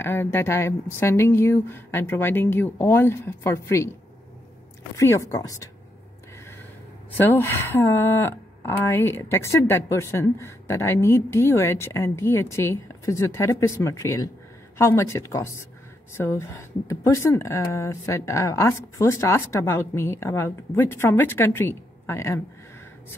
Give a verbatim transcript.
uh, that I am sending you and providing you all for free, free of cost. So uh, I texted that person that I need D O H and D H A physiotherapist material, how much it costs. So the person uh, said, uh, asked, first asked about me, about which, from which country I am.